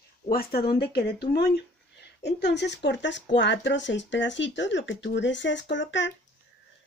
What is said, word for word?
o hasta donde quede tu moño. Entonces cortas cuatro o seis pedacitos, lo que tú desees colocar.